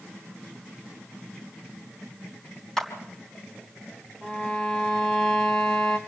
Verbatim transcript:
(no speech)